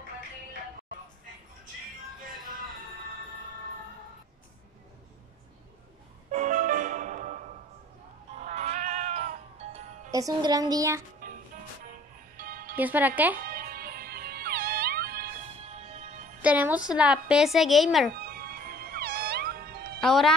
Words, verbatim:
Es un gran día. ¿Y es para qué? Tenemos la P C Gamer. Ahora